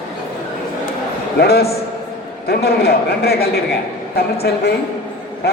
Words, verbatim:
லடோஸ் தொண்ணூறுங்களா ரெண்டரை கழட்டிருங்க. தமிழ்ச்செல்வி